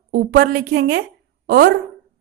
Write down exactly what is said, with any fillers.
ऊपर लिखेंगे और